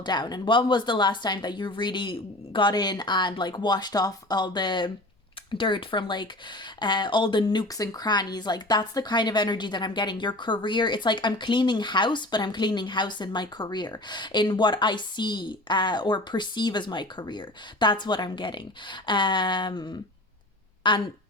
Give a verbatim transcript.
down? And when was the last time that you really got in and like washed off all the dirt from like uh, all the nooks and crannies? Like that's the kind of energy that I'm getting. Your career, it's like I'm cleaning house, but I'm cleaning house in my career, in what I see uh, or perceive as my career. That's what I'm getting. Um, and